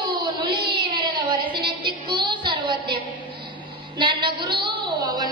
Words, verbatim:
ನುಲಿ ಮೆರೆದ ವರಸಿನೆಂತಿಕ್ಕೂ ಸರ್ವಜ್ಞ ನನ್ನ ಗುರು ಅವನ